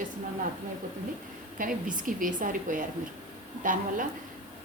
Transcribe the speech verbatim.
చేస్తున్నానో అర్థమైపోతుంది. కానీ విసికి వేసారిపోయారు మీరు. దానివల్ల